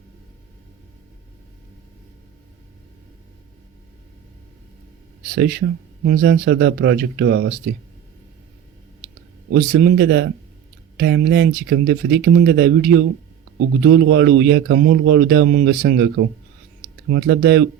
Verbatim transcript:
صحیح شو. مونږ ځان سره دا پروجیکټ واغستی. اوس زمونږ دا ټایم لاین چې کوم دی په دې کې مونږ دا ویډیو اوږدول غواړو یا کمول غواړو دا مونږ څنګه کوو؟ مطلب دا